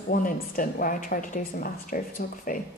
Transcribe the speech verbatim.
One instant where I tried to do some astrophotography